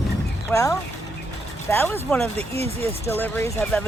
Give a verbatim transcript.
Well, that was one of the easiest deliveries I've ever